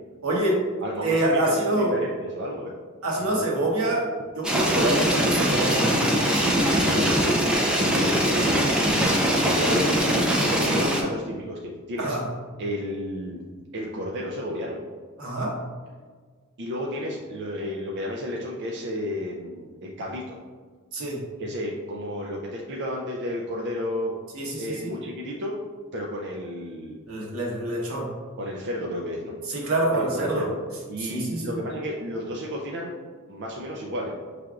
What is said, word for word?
Oye, A lo mejor son eh, ha microchips sido diferentes o algo, ¿eh? ha sido Segovia, yo creo que varias veces. Los segovianos son los típicos que tienes Ajá. el el cordero segoviano Ajá. y luego tienes lo, eh, lo que llamáis el lechón, que es, eh, el cabrito, Sí. que es, eh, como lo que te he explicado antes del cordero, Sí, sí, sí, eh, muy sí. chiquitito, pero con el El le lechón. con el cerdo creo que es, ¿no? Sí, claro, con el cerdo. Sí, sí, Y lo que sí. pasa es que los dos se cocinan más o menos igual, ¿eh?